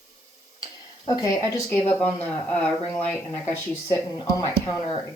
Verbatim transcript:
Okay, I just gave up on the uh, ring light and I got you sitting on my counter